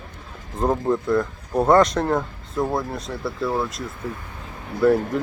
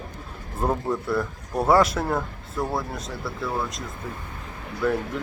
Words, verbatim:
зробити погашення в сьогоднішній такий урочистий день.